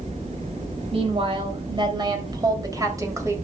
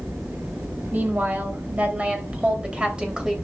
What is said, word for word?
Meanwhile, Ned Land pulled the Captain Cleaver